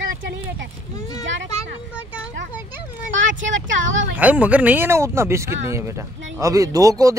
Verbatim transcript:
बच्चा नहीं रहता पाँच छह बच्चा होगा। भाई मगर नहीं है ना उतना, बिस्किट नहीं है बेटा, अभी दो को